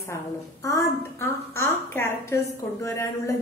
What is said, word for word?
സാധനം ആ ആ ക്യാരക്ടേഴ്സ് കൊണ്ടുവരാനുള്ള